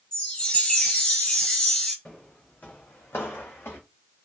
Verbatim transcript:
(no speech)